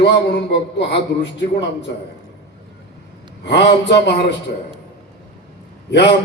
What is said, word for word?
सेवा म्हणून बघतो, हा दृष्टिकोन आमचा आहे, हा आमचा महाराष्ट्र आहे. या